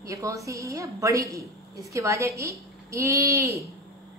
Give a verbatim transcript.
ये कौन सी ई है? बड़ी ई। इसके बाद है ई ई